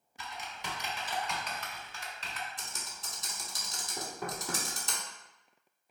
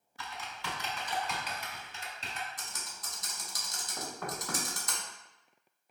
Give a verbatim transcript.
(no speech)